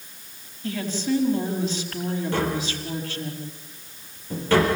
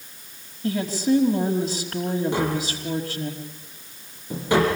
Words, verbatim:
He had soon learned the story of their misfortune.